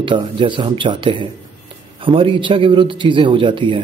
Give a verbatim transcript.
जैसा हम चाहते हैं। हमारी इच्छा के विरुद्ध चीज़ें हो जाती हैं।